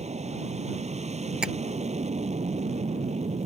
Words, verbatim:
(no speech)